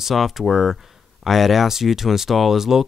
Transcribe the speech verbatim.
software I had asked you to install is located